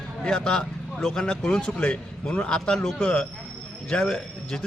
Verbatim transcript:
हे आता लोकांना कळून चुकले. म्हणून आता लोक ज्या जिथे